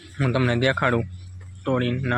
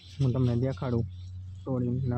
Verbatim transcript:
હું તમને દેખાડું તોડીને